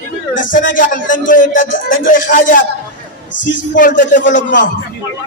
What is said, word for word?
le Sénégal dañ koy dañ koy xaajaat six pôles de développement